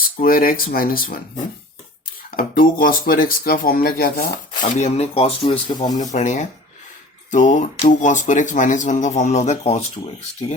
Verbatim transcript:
Square x minus one. अब to cos square x का formula क्या था, अभी हमने कॉस टू एक्स के फॉर्मूले पढ़े हैं, तो to cos square x minus one का फॉर्मूला होता है कॉस टू एक्स, ठीक है।